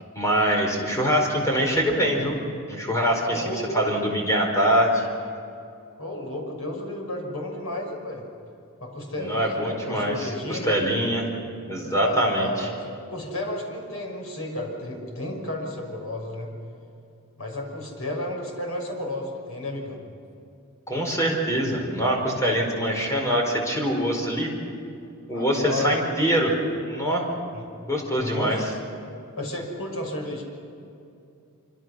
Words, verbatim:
Mas o churrasquinho também chega bem, viu? Um churrasquinho assim que você faz no domingo à tarde. Ô, louco, Deus do livre, guarde, bom demais, hein, velho? Uma Não, é costelinha, bom uma demais. cervejinha. Costelinha, exatamente. Ah, costela acho que não tem, não sei, cara. Tem, tem carnes saborosas, né? Mas a costela é uma das carnes mais saborosas que tem, né, amigão? Com certeza. Não, a costelinha desmanchando, na hora que você tira o osso ali, o osso ele sai Rapaz, inteiro. Nó, gostoso demais. nossa. Mas você curte uma cervejinha?